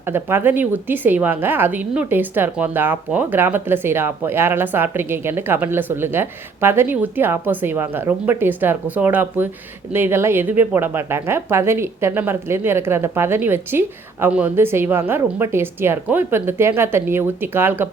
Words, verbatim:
அந்த பதனி ஊற்றி செய்வாங்க. அது இன்னும் டேஸ்ட்டாக இருக்கும் அந்த ஆப்பம். கிராமத்தில் செய்கிற ஆப்பம் யாரெல்லாம் சாப்பிட்ருக்கீங்கன்னு கமெண்டில் சொல்லுங்கள். பதனி ஊற்றி ஆப்பம் செய்வாங்க, ரொம்ப டேஸ்ட்டாக இருக்கும். சோடாப்பு இந்த இதெல்லாம் எதுவுமே போட மாட்டாங்க. பதனி தென்னை மரத்துலேருந்து இறக்குற அந்த பதனி வச்சு அவங்க வந்து செய்வாங்க, ரொம்ப டேஸ்டியாக இருக்கும். இப்போ இந்த தேங்காய் தண்ணியை ஊற்றி கால் கப்